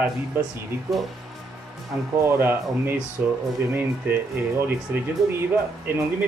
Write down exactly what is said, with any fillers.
di basilico, ancora ho messo ovviamente eh, olio extravergine d'oliva e non dimentico